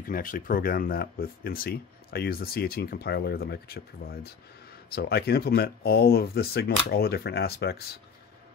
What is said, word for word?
You can actually program that with in C. I use the C eighteen compiler that Microchip provides. So I can implement all of the signal for all the different aspects